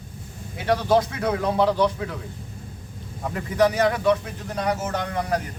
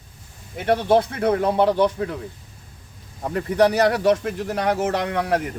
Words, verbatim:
এটা তো দশ ফিট হবে, লম্বাটা দশ ফিট হবে। আপনি ফিতা নিয়ে আসেন, দশ ফিট যদি না হয় গরুটা আমি মাংনা দিয়ে দেবো।